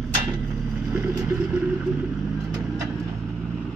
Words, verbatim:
(no speech)